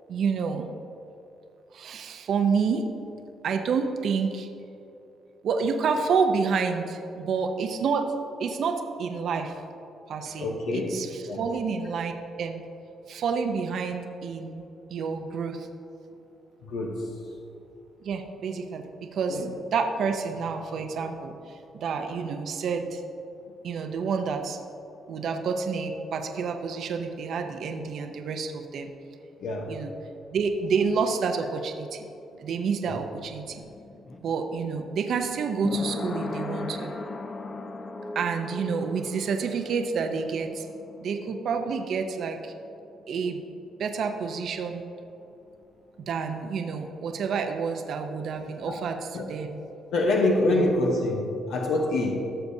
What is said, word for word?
You know, for me, I don't think, well, you can fall behind, but it's not it's not in life per se. Okay. It's falling in line and falling behind in your growth. Growth. Yeah, basically, because that person now, for example, that you know said, you know, the one that would have gotten a particular position if they had the N D and the rest of them, you know, Yeah. they they lost that opportunity. They missed that opportunity. But you know, they can still go to school if they want to. And you know, with the certificates that they get, they could probably get like a better position than you know whatever it was that would have been offered to them. Let let me let me continue. At what age?